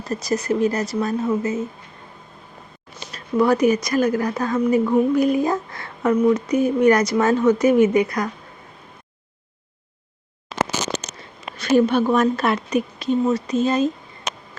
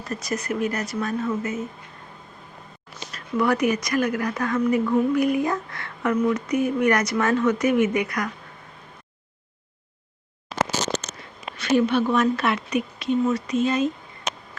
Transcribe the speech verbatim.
अच्छे से विराजमान हो गई। बहुत ही अच्छा लग रहा था। हमने घूम भी लिया और मूर्ति विराजमान होते भी देखा। फिर भगवान कार्तिक की मूर्ति आई।